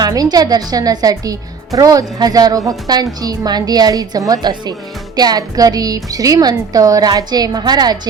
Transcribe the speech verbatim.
स्वामींच्या दर्शनासाठी रोज हजारो भक्तांची मांदियाळी जमत असे. त्यात गरीब, श्रीमंत, राजे महाराजे